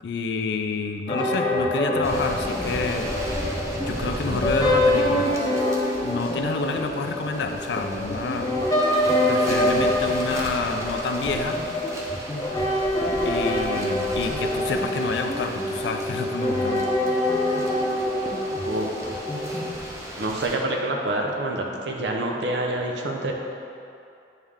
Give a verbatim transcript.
Y no lo sé, no quería trabajar, así que yo creo que mejor voy a ver una película. ¿No tienes alguna que me puedas recomendar? O sea, una, preferiblemente una no tan vieja y, y que tú sepas que me vaya a gustar, porque tú sabes que es lo que me gusta. Uf, no sé qué película puedas recomendarte que ya no te haya dicho antes.